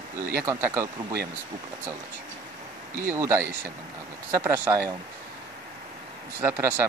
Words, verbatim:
jaką taką próbujemy współpracować. I udaje się nam nawet. Zapraszają. Zapraszamy.